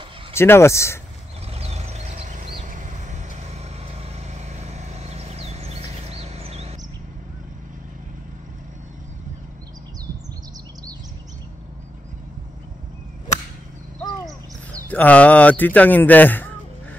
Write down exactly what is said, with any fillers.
지나갔어. 아, 뒷땅인데